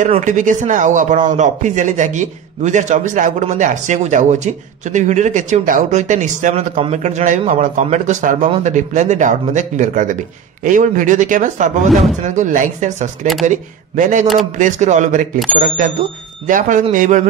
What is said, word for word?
notification officially जहाँकि दुई हजार चौबीस आउ गोटे आसिया जाऊँगी जब वीडियो किसी डाउट होता है निश्चित भाव कमेंट कर जनइबी मुझे कमेंट को सर्वप्रथम रिप्लाई दे डाउट क्लियर करदेवी यही वीडियो देखा सर्वप्रथम चैनल को लाइक शेयर सब्सक्राइब कर बेल आइकन प्रेस कर ऑल ओवर क्लिक कर रखता जहाँफल